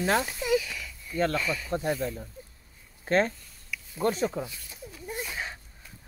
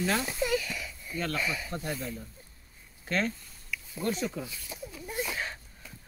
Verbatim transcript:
يلا خذ خذ هاي بالون. اوكي قول شكرا.